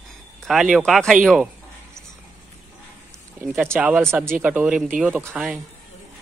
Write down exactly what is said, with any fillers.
खा लियो, का खाई हो? इनका चावल सब्जी कटोरी में दियो तो खाएं।